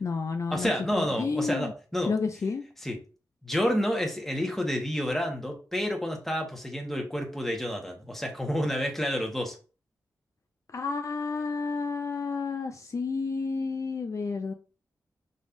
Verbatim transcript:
No, no, O sea, lógico. no, no, o sea, no, no, Creo no. que sí. Sí. Giorno es el hijo de Dio Brando, pero cuando estaba poseyendo el cuerpo de Jonathan. O sea, es como una mezcla de los dos. Ah, sí, verdad.